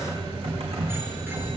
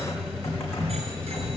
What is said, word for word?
(no speech)